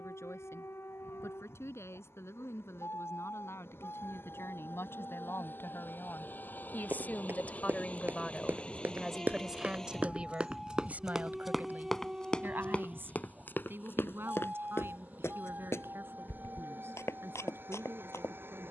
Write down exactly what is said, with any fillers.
rejoicing. But for two days the little invalid was not allowed to continue the journey, much as they longed to hurry on. He assumed a tottering bravado, and as he put his hand to the lever, he smiled crookedly. Your eyes, they will be well in time if you are very careful, and such brutal as they could point